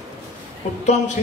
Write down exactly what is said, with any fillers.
উত্তম